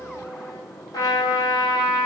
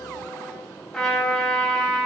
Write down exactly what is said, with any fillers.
(no speech)